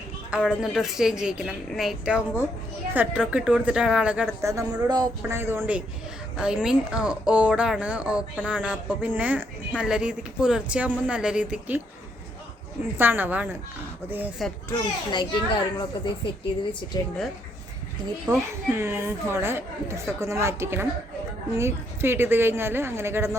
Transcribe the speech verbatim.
അവിടെ നിന്ന് dress change ചെയ്യിക്കണം. Night ആകുമ്പോൾ സ്വെറ്ററൊക്കെ ഇട്ട് കൊടുത്തിട്ടാണ് ആളെ കിടത്തുക. നമ്മുടെ ഇവിടെ ഓപ്പൺ ആയതുകൊണ്ടേ, ഐ മീൻ ഓടാണ്, ഓപ്പണാണ്. അപ്പോൾ പിന്നെ നല്ല രീതിക്ക് പുലർച്ചെ ആകുമ്പോൾ നല്ല രീതിക്ക് തണവാണ്. അപ്പോൾ ഇത് സ്വെറ്ററും നൈറ്റിയും കാര്യങ്ങളൊക്കെ ഇത് സെറ്റ് ചെയ്ത് വെച്ചിട്ടുണ്ട്. ഇനിയിപ്പോൾ മോളെ ഡ്രസ്സൊക്കെ ഒന്ന് മാറ്റിക്കണം. ഇനി ഫീഡ് ചെയ്ത് കഴിഞ്ഞാൽ അങ്ങനെ കിടന്ന്